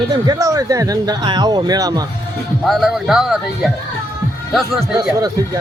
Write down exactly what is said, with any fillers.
તમે કેટલા વર્ષ ત્યાં ધંધા આવો મેળામાં? ઢાવરા થઈ ગયા, દસ વર્ષ થઈ ગયા.